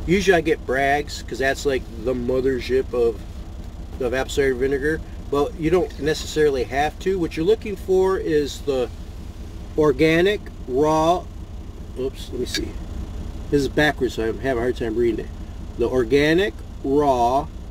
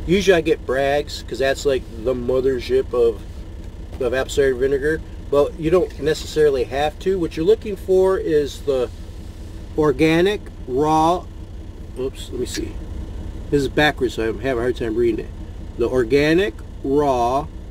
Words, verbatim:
Usually I get Bragg's because that's like the mothership of, of apple cider vinegar. But you don't necessarily have to. What you're looking for is the organic, raw, oops, let me see. This is backwards, so I'm having a hard time reading it. The organic, raw,